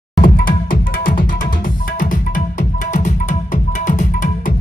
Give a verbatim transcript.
(no speech)